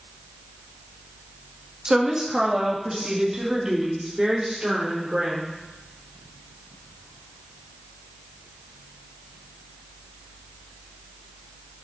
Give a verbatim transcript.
So Miss Carlyle proceeded to her duties, very stern and grim.